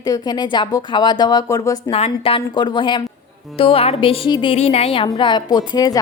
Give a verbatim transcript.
তো ওখানে যাব, খাওয়া দাওয়া করব, স্নান টান করব। হ্যাঁ, তো আর বেশি দেরি নাই, আমরা পৌঁছে